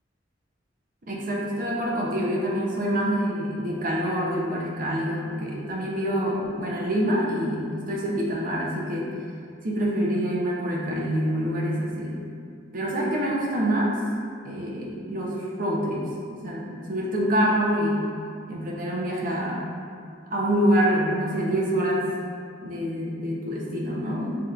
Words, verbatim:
Exacto, estoy de acuerdo contigo. Yo también soy más de, de calor, de lugares cálidos, porque también vivo, bueno, en Lima y estoy cerquita al mar, así que sí preferiría irme por el Caribe o lugares así. Pero ¿sabes qué me gusta más? Eh, los road trips, o sea, subirte a un carro y emprender un viaje a, a un lugar, no sé, diez horas de, de tu destino, ¿no?